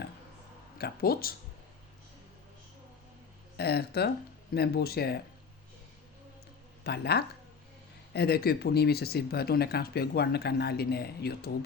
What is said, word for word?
kapot. Echter, men boosje palak. En dan kun je niet meer zien, dan kan je guarda canal in YouTube.